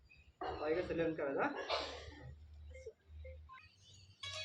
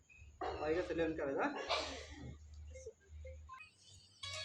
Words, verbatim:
payga selen ka da